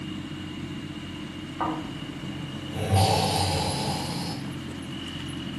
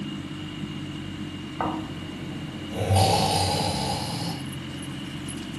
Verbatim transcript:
(no speech)